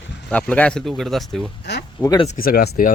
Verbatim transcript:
आपलं काय असेल ते उघडच असते, उघडच की सगळं असते.